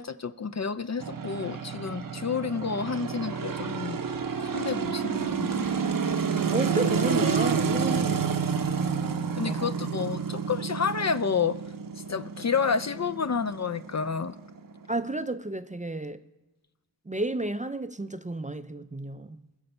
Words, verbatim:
진짜 쪼끔 배우기도 했었고 지금 듀오링고 한 지는 그래도 한 삼백오십 일 정도. 오, 꽤 되겠네. 근데 그것도 뭐 쪼끔씩 하루에 뭐 진짜 길어야 십오 분 하는 거니까. 아 그래도 그게 되게 매일매일 하는 게 진짜 도움 많이 되거든요.